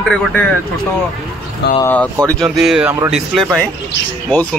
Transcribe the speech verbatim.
गोटे छोट कर डिस्प्ले बहुत